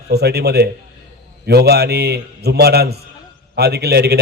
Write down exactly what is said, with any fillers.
सोसायटीमध्ये योगा आणि Zumba dance हा देखील या ठिकाणी